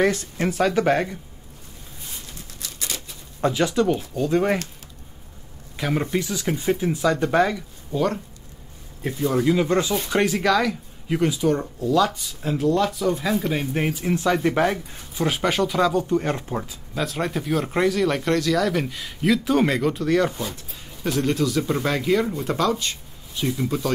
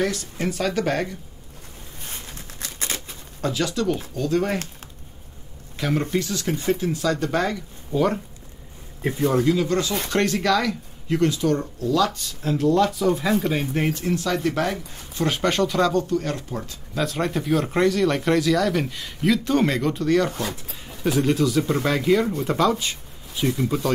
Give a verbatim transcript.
Space inside the bag, adjustable all the way. Camera pieces can fit inside the bag, or if you're a universal crazy guy, you can store lots and lots of hand grenades inside the bag for special travel to airport. That's right, if you are crazy like Crazy Ivan, you too may go to the airport. There's a little zipper bag here with a pouch, so you can put all